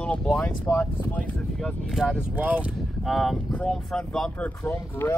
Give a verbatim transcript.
Little blind spot display, so if you guys need that as well. Um, chrome front bumper, chrome grille.